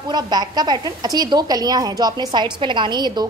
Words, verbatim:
पूरा बैक का पैटर्न। अच्छा ये दो कलियां हैं जो आपने साइड्स पे लगानी है, ये दो